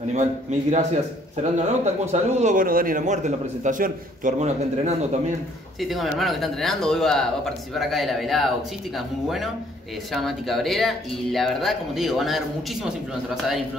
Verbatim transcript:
Animal, mil gracias. Fernando Arauta, un saludo. Bueno, Dani La Muerte en la presentación. Tu hermano está entrenando también. Sí, tengo a mi hermano que está entrenando. Hoy va, va a participar acá de la velada boxística, muy bueno. Eh, se llama Mati Cabrera. Y la verdad, como te digo, van a haber muchísimos influencers. Vas a ver influencers.